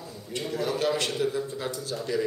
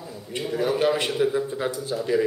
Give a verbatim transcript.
Jo, já udělám ještě ten, ten, ten záběr.